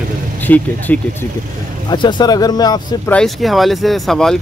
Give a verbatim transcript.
ठीक है ठीक है ठीक है। अच्छा सर, अगर मैं आपसे प्राइस के हवाले से सवाल